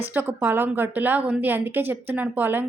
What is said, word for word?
Just ఒక పొలం గట్టులా ఉంది. అందుకే చెప్తున్నాను పొలం